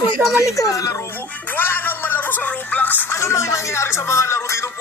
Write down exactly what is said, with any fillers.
Huwag ka malikot. Wala nang malaro sa Roblox. Ano lang yung nangyayari sa mga laro dito?